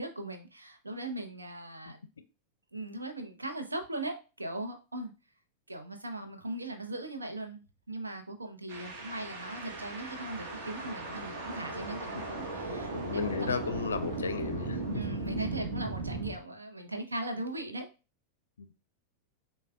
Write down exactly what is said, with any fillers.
Thức của mình. Lúc đấy mình à, lúc đấy mình khá là sốc luôn ấy, kiểu ôi, kiểu mà sao mà mình không nghĩ là nó dữ như vậy luôn. Nhưng mà cuối cùng thì cũng may là nó được cho nó chứ không phải cái tính của mình. Mình nghĩ đó cũng là một trải nghiệm nha. Ừ, mình thấy thế cũng là một trải nghiệm mình thấy khá là thú vị đấy.